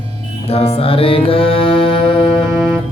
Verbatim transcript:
the सा रे ग